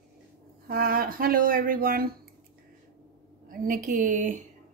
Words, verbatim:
hello everyone. இன்னைக்கு